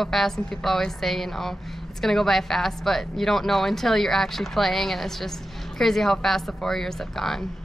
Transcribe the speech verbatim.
fast, and people always say, you know, it's gonna go by fast, but you don't know until you're actually playing, and it's just crazy how fast the four years have gone.